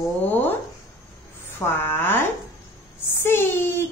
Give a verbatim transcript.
four, five, six.